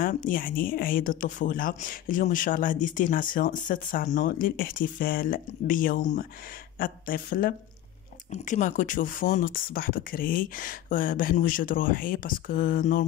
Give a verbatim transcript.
يعني عيد الطفولة. اليوم إن شاء الله ديستيناسيون سيت سالون للاحتفال بيوم الطفل. كما كنتوا تشوفون نتصبح بكري باه نوجد روحي باسكو